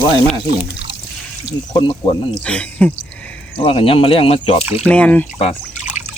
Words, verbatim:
ร้อยมากที่อย่างคนมากวนมันสิเพราะว่ากันย่ำมาเลี้ยงมาจอบติดแมนปาก